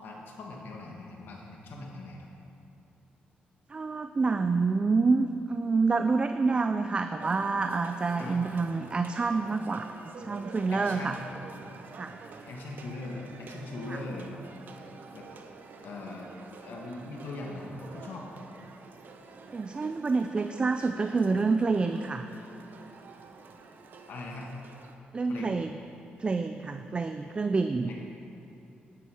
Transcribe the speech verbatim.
อ่ะชอบหนังแนวไหนอ่ะชอบหนังแนวไหนครับชอบหนังอืมแบบดูได้ทุกแนวเลยค่ะแต่ว่าเอ่อจะอินไปทางแอกชันมากกว่าแอกชัน แอค Thriller ชั่นค่ะค่ะแอคชั่นทริลเลอร์แอคชั่นทริลเลอร์ค่ะเอ่อเอ่อมีมีตัวอย่างที่ชอบอย่างเช่นบน Netflix ล่าสุดก็คือเรื่อง Plane ค่ะอะไรนะครับเรื่อง เพลน Plane Plane ค่ะ Plane เครื่องบิน